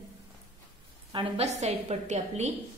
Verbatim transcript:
आणि बस साईड पट्टी आपली